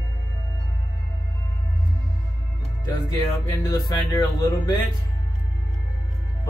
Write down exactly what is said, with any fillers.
Does get up into the fender a little bit.